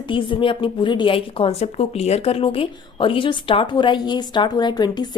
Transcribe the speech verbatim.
तीस दिन में अपनी पूरी डी आई के कॉन्सेप्ट को क्लियर कर लोगे। और ये जो स्टार्ट हो रहा है ये स्टार्ट हो रहा है ट्वेंटी